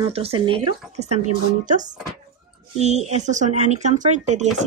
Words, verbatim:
Otros en negro, que están bien bonitos. Y estos son Annie Comfort de diez